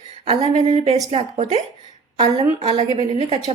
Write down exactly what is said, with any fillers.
అల్లం వెల్లుల్లి పేస్ట్ లేకపోతే అల్లం అలాగే వెల్లుల్లి కచ్చా